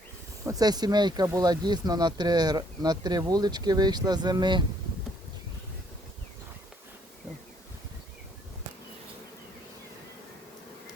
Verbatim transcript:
Оця сімейка була дійсно на три, на три вулички вийшла зими.